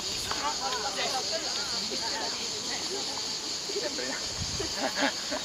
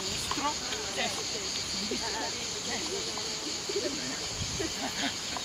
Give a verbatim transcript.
Sinistro, destro, sinistra, destra. Sempre.